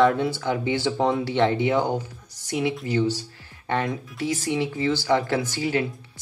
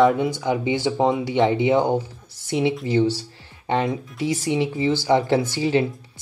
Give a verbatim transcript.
gardens are based upon the idea of scenic views, and these scenic views are concealed in